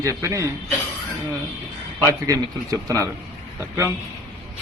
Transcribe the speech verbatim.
చెప్పని పాత్రికేయ మిత్రులు చెప్తున్నారు. సత్యం